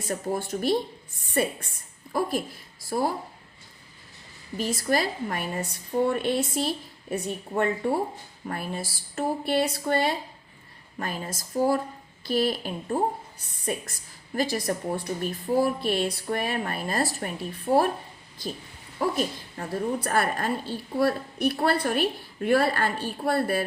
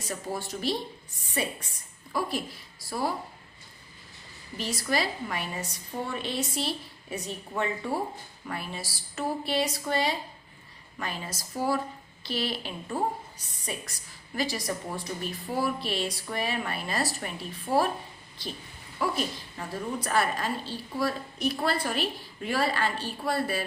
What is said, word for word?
supposed to be six. Okay, so b square minus four a c is equal to minus two k square minus four k into six, which is supposed to be four k square minus twenty-four k. Okay, now the roots are unequal, equal, sorry, real and equal, there